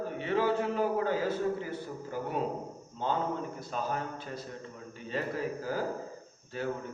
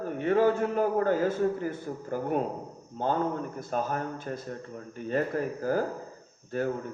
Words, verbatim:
ఈ రోజుల్లో కూడా యేసుక్రీస్తు ప్రభు మానవునికి సహాయం చేసేటువంటి ఏకైక దేవుడు.